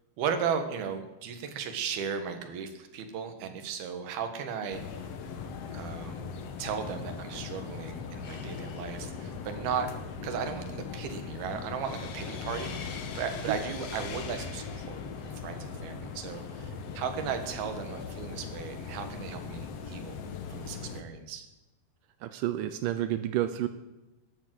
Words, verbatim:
What about, you know, do you think I should share my grief with people? And if so, how can I um, tell them that I'm struggling in my daily life, but not because I don't want them to pity me, right? I don't want like a pity party, but but I do. I would like some support from friends and family. So, how can I tell them I'm feeling this way, and how can they help me heal from this experience? Absolutely. It's never good to go through